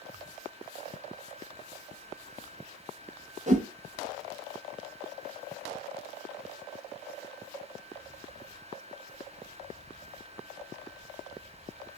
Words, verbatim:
(no speech)